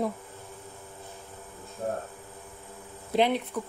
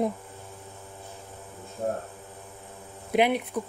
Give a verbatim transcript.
Пряник в кукурузу.